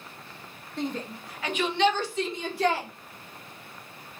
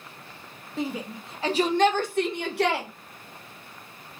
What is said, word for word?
leaving, and you'll never see me again.